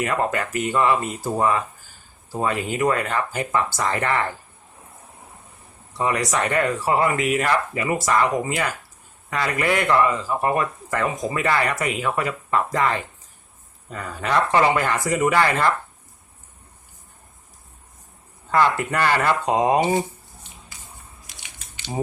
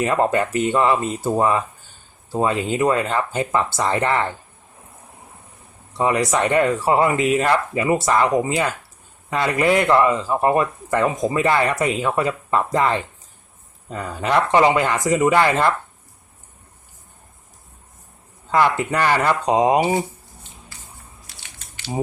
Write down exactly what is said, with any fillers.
นะครับออกแบบดีก็มีตัวตัวอย่างนี้ด้วยนะครับให้ปรับสายได้ก็เลยใส่ได้ค่อนข้างดีนะครับอย่างลูกสาวผมเนี่ยหน้าเล็กๆก็เออเขาเขาก็ใส่ของผมไม่ได้ครับถ้าอย่างนี้เขาก็จะปรับได้อ่านะครับก็ลองไปหาซื้อกันดูได้นะครับภาพปิดหน้านะครับของ